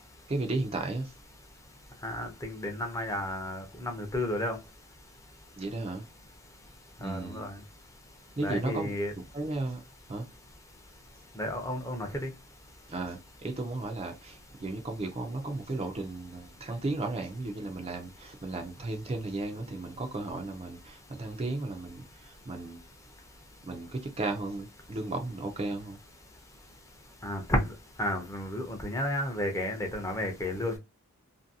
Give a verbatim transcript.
cái vị trí hiện tại á. À, tính đến năm nay là cũng năm thứ tư rồi đấy không? Vậy đó hả? Ờ, ừ. Đúng rồi. Nếu vậy nó thì... có một cái hả? Đấy, ông ông nói trước đi. À, ý tôi muốn hỏi là ví dụ như công việc của ông nó có một cái lộ trình thăng tiến rõ ràng, ví dụ như là mình làm mình làm thêm thêm thời gian nữa thì mình có cơ hội là mình, mình thăng tiến, hoặc là mình mình mình cái chức cao hơn, lương bổng mình ok không? À, à ví dụ thứ nhất là về cái để tôi nói về cái lương